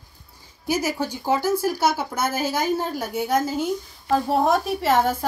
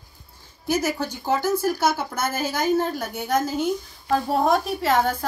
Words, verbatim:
ये देखो जी, cotton silk का कपड़ा रहेगा, इनर लगेगा नहीं और बहुत ही प्यारा सा